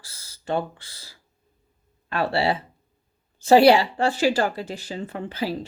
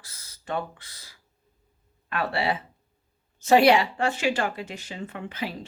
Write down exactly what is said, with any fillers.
dogs out there. So yeah, that's your dog edition from Paint